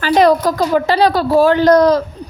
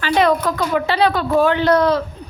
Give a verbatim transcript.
అంటే ఒక్కొక్క బుట్టని ఒక గోల్డ్